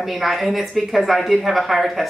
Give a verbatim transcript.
I mean, I, and it's because I did have a higher testosterone